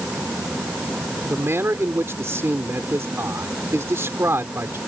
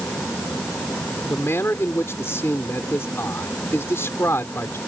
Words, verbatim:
The manner in which the scene met his eye is described by